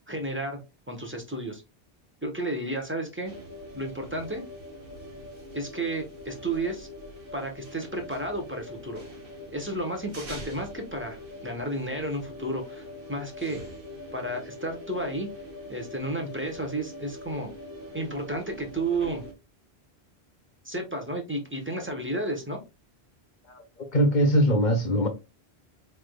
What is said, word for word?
generar con tus estudios. Creo que le diría, ¿sabes qué? Lo importante es que estudies para que estés preparado para el futuro. Eso es lo más importante, más que para ganar dinero en un futuro, más que para estar tú ahí este, en una empresa, así es, es como importante que tú sepas, ¿no? Y, y tengas habilidades, ¿no? Creo que eso es lo más, lo más